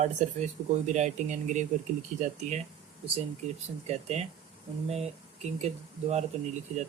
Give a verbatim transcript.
Hard surface पे कोई भी राइटिंग एनग्रेव करके लिखी जाती है उसे इनक्रिप्शन कहते हैं। उनमें किंग के द्वारा तो नहीं लिखी जाती।